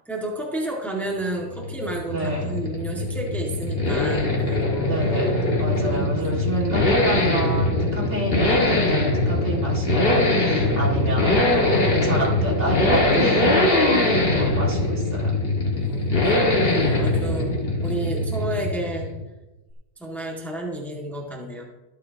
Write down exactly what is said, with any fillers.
그래도 커피숍 가면은 커피 말고 다른 네. 음료 시킬 게 있으니까. 네네 맞아요. 그래서 요즘에는 카페라면 디카페인이 있는 디카페인 마시고 아니면 자라떼, 딸기 마시고 있어요. 아주 우리 서로에게 정말 잘한 일인 것 같네요.